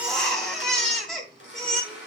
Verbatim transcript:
(no speech)